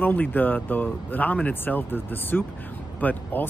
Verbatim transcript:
Not only the, the ramen itself, the, the soup, but also